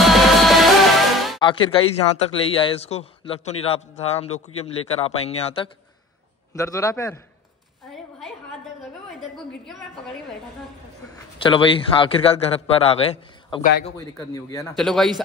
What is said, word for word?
आखिर गाइस यहाँ तक ले ही आए इसको, लग तो नहीं रहा था हम लोग को कि हम लेकर आ पाएंगे यहाँ तक। दर्द हो रहा पैर? अरे भाई हाथ दर्द हो गया, वो इधर को गिर गया, मैं पकड़ के बैठा था। चलो भाई आखिरकार घर पर आ गए, अब गाय को कोई दिक्कत नहीं होगी है ना। चलो गाइस